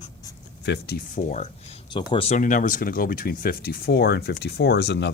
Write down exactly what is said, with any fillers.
fifty-four. So of course the only number is going to go between fifty-four and fifty-four is another